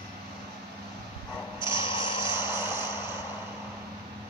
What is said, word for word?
(no speech)